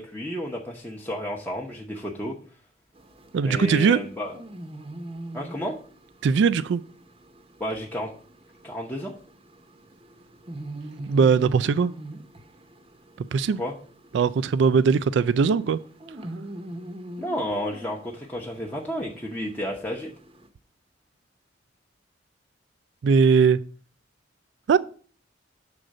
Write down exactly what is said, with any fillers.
Puis on a passé une soirée ensemble, j'ai des photos. Ah, mais du coup, t'es Et vieux? euh, bah, hein, comment? T'es vieux, du coup? Bah, j'ai quarante quarante-deux ans. Bah, n'importe quoi. Pas possible. Quoi? T'as rencontré Mohamed Ali quand t'avais deux ans, quoi. Non, je l'ai rencontré quand j'avais vingt ans et que lui était assez âgé. Mais... Hein?